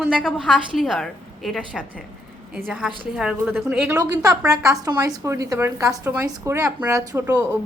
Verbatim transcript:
দেখাবো হাসলি হার এটার সাথে। এই যে হাসলি হারগুলো দেখুন, এগুলোও কিন্তু আপনারা কাস্টমাইজ করে নিতে পারেন। কাস্টমাইজ করে আপনারা ছোট